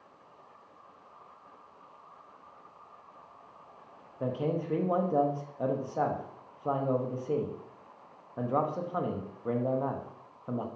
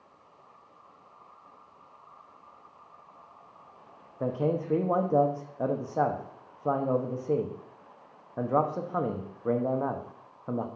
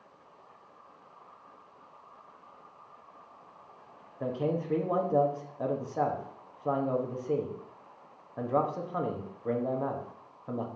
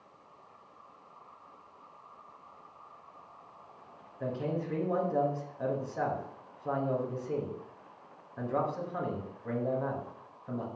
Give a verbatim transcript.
There came three white doves out of the south, flying over the sea, and drops of honey were in their mouth from the